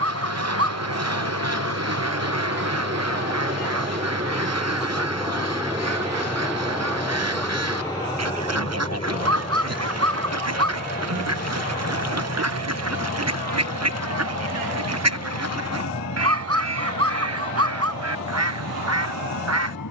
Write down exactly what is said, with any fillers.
(no speech)